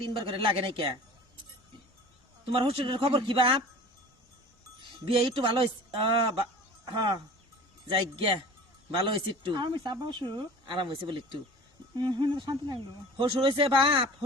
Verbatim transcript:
তিনবার করে লাগে নাই কে তোমার শ্বশুরের খবর কি বাপ বিয়ে একটু ভালো হয়েছে হ্যাঁ যাই গিয়া ভালো হয়েছে একটু আরাম হয়েছে বলে একটু শান্তি লাগলো শ্বশুর হয়েছে বাপ